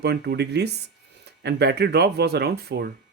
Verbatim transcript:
point two degrees and battery drop was around four.